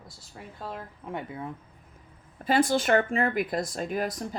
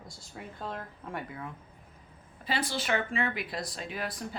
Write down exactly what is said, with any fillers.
This is spring color. I might be wrong. A pencil sharpener, because I do have some